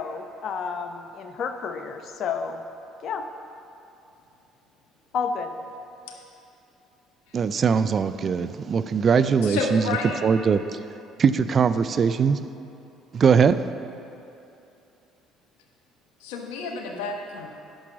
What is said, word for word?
um, in her career. So, yeah, all good. That sounds all good. Well, congratulations. So, looking forward to future conversations. Go ahead. So we have an event